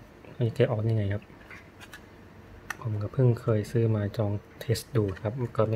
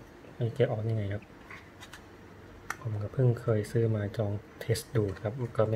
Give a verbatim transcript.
มันจะออกยังไงครับผมก็เพิ่งเคยซื้อมาจองเทสดูครับก็